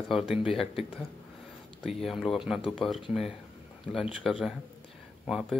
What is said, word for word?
था और दिन भी हेक्टिक था। तो ये हम लोग अपना दोपहर में लंच कर रहे हैं वहाँ पे।